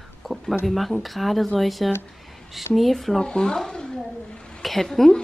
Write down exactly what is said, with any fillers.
Guck mal, wir machen gerade solche Schneeflockenketten.